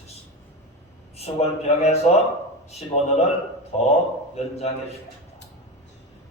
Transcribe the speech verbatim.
수골병에서 십오 년을 더 연장해 주겠다.